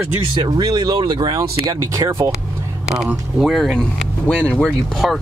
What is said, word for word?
do sit really low to the ground, so you got to be careful um, where and when and where you park